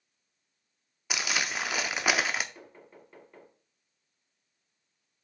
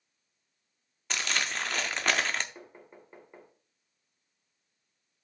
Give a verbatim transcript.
(no speech)